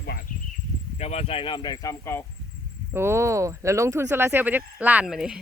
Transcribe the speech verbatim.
บาทแต่ว่าใส่น้ำได้ซ้ำเก่าโอ้แล้วลงทุนโซลาร์เซลล์ไปจะล้านมานี่